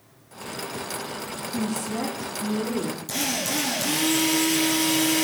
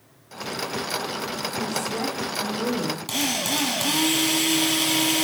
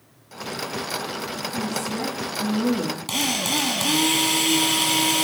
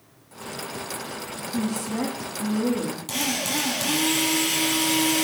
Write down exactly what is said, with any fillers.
Insert new link.